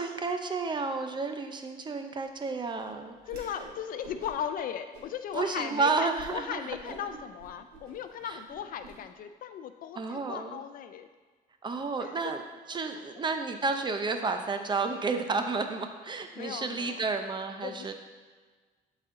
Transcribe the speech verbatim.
应该这样，我觉得旅行就应该这样。真的吗？就是一直逛奥莱耶，我就觉得我海没我海没看到什么啊，我没有看到很多海的感觉，但我都在逛奥莱耶。哦，那是那你当时有约法三章给他们吗？你是 没有 leader 吗？还是